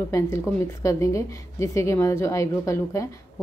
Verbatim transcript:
तो पेंसिल को मिक्स कर देंगे जिससे कि हमारा जो आईब्रो का लुक है